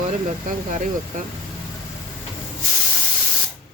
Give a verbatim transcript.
തോരൻ വെക്കാം, കറി വെക്കാം.